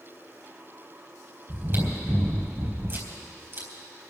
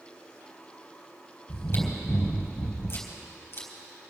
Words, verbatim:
(no speech)